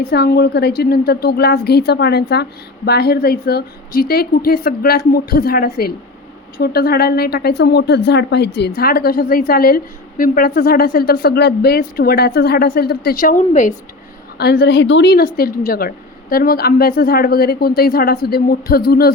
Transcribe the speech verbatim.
आंघोळ करायची, नंतर तो ग्लास घ्यायचा पाण्याचा, बाहेर जायचं, जिथे कुठे सगळ्यात मोठं झाड असेल, छोटं झाडाला नाही टाकायचं, मोठंच झाड पाहिजे. झाड कशाचंही चालेल, पिंपळाचं झाड असेल तर सगळ्यात बेस्ट, वडाचं झाड असेल तर त्याच्याहून बेस्ट, आणि जर हे दोन्ही नसतील तुमच्याकडं तर मग आंब्याचं झाड वगैरे कोणतंही झाड असू दे, मोठं जुनं